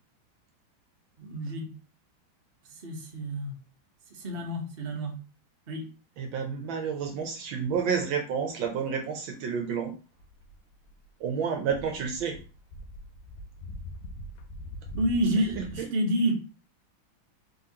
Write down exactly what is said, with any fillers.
j'ai- c'est c'est, euh, c'est- c'est la noix, c'est la noix. Oui. Et ben malheureusement, c'est une mauvaise réponse. La bonne réponse, c'était le gland. Au moins, maintenant tu le sais. Oui, j'ai, je t'ai dit,